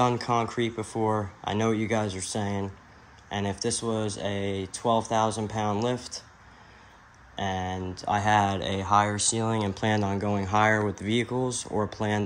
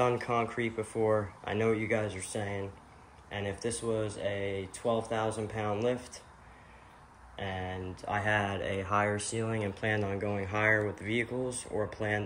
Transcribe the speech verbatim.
done concrete before. I know what you guys are saying. And if this was a twelve thousand pound lift and I had a higher ceiling and planned on going higher with the vehicles or planned